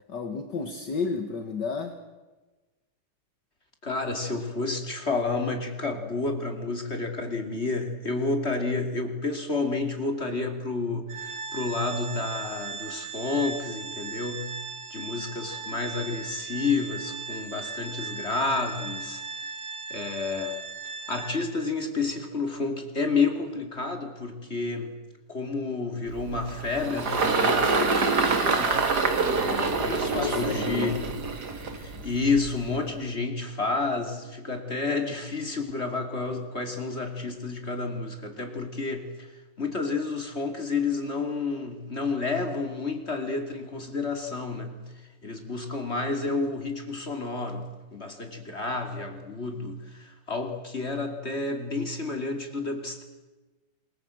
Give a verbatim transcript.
Algum conselho para me dar? Cara, se eu fosse te falar uma dica boa para música de academia, eu voltaria, eu pessoalmente voltaria pro, pro lado da, dos funks, entendeu? De músicas mais agressivas, com bastantes graves. É, artistas em específico no funk é meio complicado, porque como virou uma febre atualmente, começou a surgir isso, um monte de gente faz, fica até difícil gravar quais, quais são os artistas de cada música, até porque muitas vezes os funks eles não, não levam muita letra em consideração, né? Eles buscam mais é o ritmo sonoro, bastante grave, agudo, algo que era até bem semelhante do dubstep